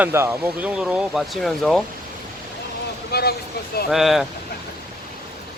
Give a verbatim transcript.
한다. 뭐 그 정도로 마치면서 어, 그 말하고 싶었어. 네.